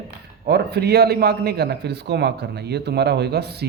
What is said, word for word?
और फिर ये वाली मार्क नहीं करना, फिर इसको मार्क करना, ये तुम्हारा होएगा सी।